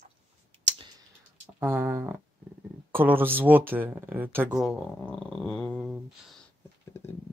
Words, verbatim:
kolor złoty tego